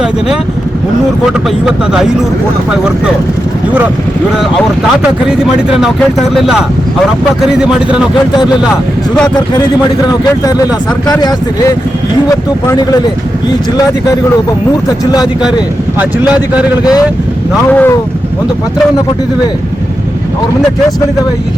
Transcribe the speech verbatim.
ಇದ್ದೇನೆ ಮುನ್ನೂರು ಕೋಟಿ ರೂಪಾಯಿ ಇವತ್ತು ಅದು ಐನೂರು ಕೋಟಿ ರೂಪಾಯಿ ಹೊರತು ಇವರು ಇವರು ಅವ್ರ ತಾತ ಖರೀದಿ ಮಾಡಿದ್ರೆ ನಾವು ಕೇಳ್ತಾ ಇರಲಿಲ್ಲ, ಅವ್ರ ಅಪ್ಪ ಖರೀದಿ ಮಾಡಿದ್ರೆ ನಾವು ಕೇಳ್ತಾ ಇರಲಿಲ್ಲ, ಸುಧಾಕರ್ ಖರೀದಿ ಮಾಡಿದ್ರೆ ನಾವು ಕೇಳ್ತಾ ಇರಲಿಲ್ಲ. ಸರ್ಕಾರಿ ಆಸ್ತಿಗೆ ಇವತ್ತು ಪ್ರಾಣಿಗಳಲ್ಲಿ ಈ ಜಿಲ್ಲಾಧಿಕಾರಿಗಳು ಒಬ್ಬ ಮೂರ್ಖ ಜಿಲ್ಲಾಧಿಕಾರಿ, ಆ ಜಿಲ್ಲಾಧಿಕಾರಿಗಳಿಗೆ ನಾವು ಒಂದು ಪತ್ರವನ್ನು ಕೊಟ್ಟಿದ್ದೀವಿ, ಅವ್ರ ಮುಂದೆ ಕೇಸ್ಗಳಿದ್ದಾವೆ.